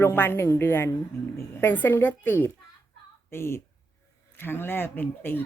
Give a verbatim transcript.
โรงพยาบาลหนึ่งเดือนหนึ่งเดือนเป็นเส้นเลือดตีบตีบครั้งแรกเป็นตีบ